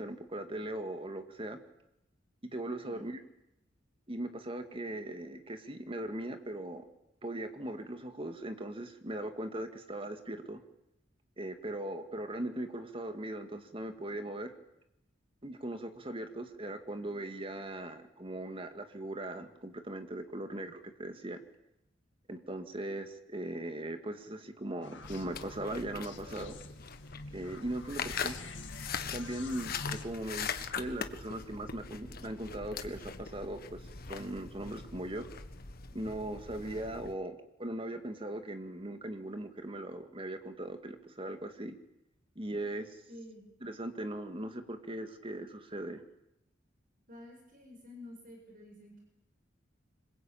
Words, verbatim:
ver un poco la tele o, o lo que sea, y te vuelves a dormir. Y me pasaba que, que sí, me dormía, pero podía como abrir los ojos, entonces me daba cuenta de que estaba despierto, eh, pero, pero realmente mi cuerpo estaba dormido, entonces no me podía mover. Y con los ojos abiertos era cuando veía como una, la figura completamente de color negro que te decía. Entonces, eh, pues es así como, como me pasaba, ya no me ha pasado. Eh, y no entiendo por qué. También, como me dijiste, las personas que más me, me han contado que les ha pasado, pues son, son hombres como yo. No sabía, o bueno, no había pensado que nunca ninguna mujer me, lo, me había contado que le pasara algo así. Y es Sí. interesante, no, no sé por qué es que sucede. ¿Sabes qué dicen? No sé, pero dicen